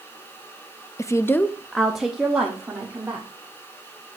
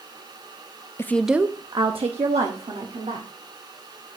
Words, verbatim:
If you do, I'll take your life when I come back.